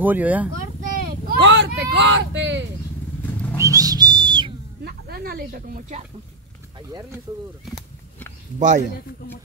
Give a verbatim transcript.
Julio, ¿ya? ¡Corte! ¡Corte! ¡Corte! Nada, no le hizo como Chaco. Ayer le hizo duro. Vaya.